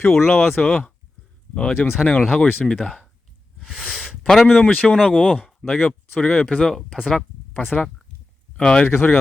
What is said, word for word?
목표 올라와서 어, 지금 산행을 하고 있습니다. 바람이 너무 시원하고 낙엽 소리가 옆에서 바스락 바스락 어, 이렇게 소리가